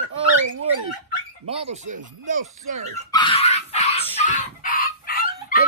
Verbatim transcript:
Oh, Woody, Mama says no, sir.